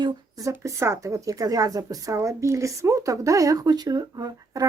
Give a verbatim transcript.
записати. От як я записала білий смуток, да, я хочу